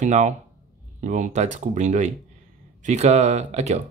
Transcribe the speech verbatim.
final, vamos estar descobrindo aí. Fica aqui, ó.